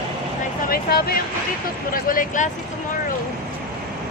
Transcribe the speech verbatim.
Nagsabay-sabay yung putitot. Murag walay klase tomorrow.